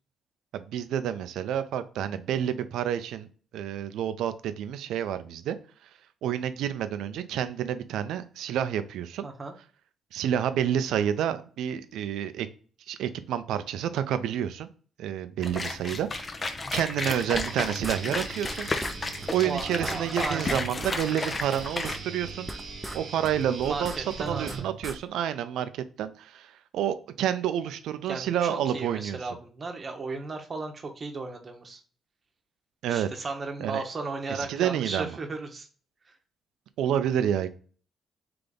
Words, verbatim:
Ya bizde de mesela farklı, hani belli bir para için e, loadout dediğimiz şey var bizde. Oyuna girmeden önce kendine bir tane silah yapıyorsun. Aha. Silaha belli sayıda bir e, ek- ekipman parçası takabiliyorsun. E, belli bir sayıda. Kendine özel bir tane silah yaratıyorsun. Oyun içerisine girdiğin Vay. zaman da belli bir paranı oluşturuyorsun. O parayla loadout satın Marketten alıyorsun, aldın. atıyorsun aynen marketten. O kendi oluşturduğun Yani silahı çok alıp iyi oynuyorsun. mesela bunlar. Ya oyunlar falan çok iyi de oynadığımız. İşte Evet. sanırım Yani mouse'dan oynayarak eskiden iyiydi yanlış ama. yapıyoruz. Olabilir ya.